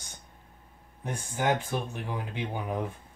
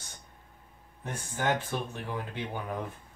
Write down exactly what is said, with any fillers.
This is absolutely going to be one of